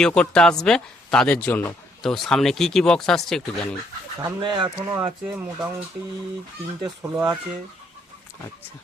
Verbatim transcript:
Video করতে আসবে তাদের জন্য। তো সামনে কি কি বক্স আসছে একটু জানি। সামনে এখনো আছে মোটামুটি তিনটে ষোলো আছে। আচ্ছা